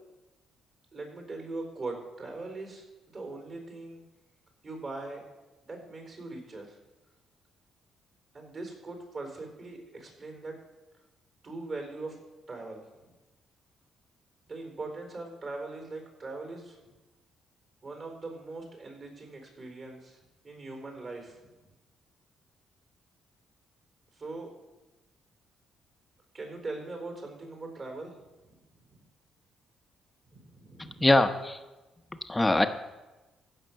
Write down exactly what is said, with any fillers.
let me tell you a quote: travel is the only thing you buy that makes you richer. And this quote perfectly explains that true value of travel. The importance of travel is like travel is one of the most enriching experience in human life. So, can you tell me about something about travel? Yeah, uh,